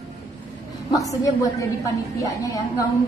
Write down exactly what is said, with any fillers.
Maksudnya buat jadi panitianya ya, nggak mungkin